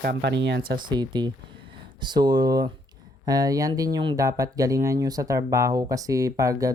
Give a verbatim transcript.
company yan sa city. So, uh, yan din yung dapat galingan nyo sa trabaho kasi pag